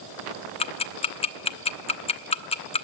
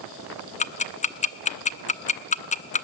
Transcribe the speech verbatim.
(no speech)